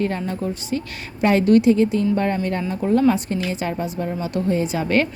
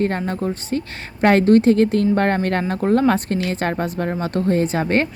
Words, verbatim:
রান্না করছি, প্রায় দুই থেকে তিনবার আমি রান্না করলাম, আজকে নিয়ে চার পাঁচবারের মতো হয়ে যাবে।